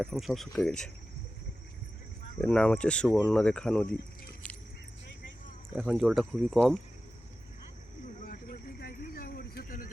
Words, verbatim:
এখন সব শুকিয়ে গেছে। এর নাম হচ্ছে সুবর্ণরেখা নদী। এখন জলটা খুবই কম।